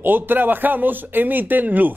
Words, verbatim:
o trabajamos emiten luz.